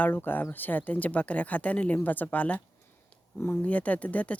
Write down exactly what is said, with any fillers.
काळू का शा त्यांच्या बकऱ्या खात्याने लिंबाचा पाला, मग येतात देतात